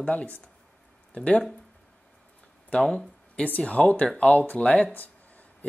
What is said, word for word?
da lista. Entenderam? Então, esse router outlet